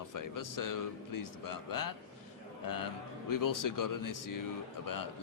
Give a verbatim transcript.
our favour, so pleased about that. Um, we've also got an issue about